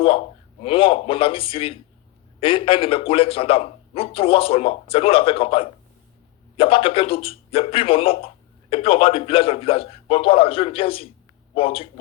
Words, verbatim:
Toi, moi, mon ami Cyril et un de mes collègues gendarmes, nous trois seulement, c'est nous on a fait campagne. Il n'y a pas quelqu'un d'autre. Il a pris mon oncle et puis on va de village en village. Bon, toi là, jeune, viens ici. Bon, tu...